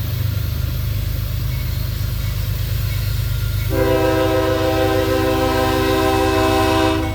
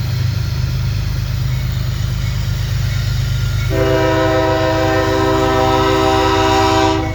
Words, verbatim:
(no speech)